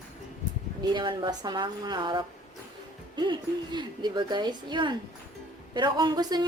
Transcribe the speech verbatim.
Hindi naman masamang mangarap. Diba guys? Yun. Pero kung gusto nyo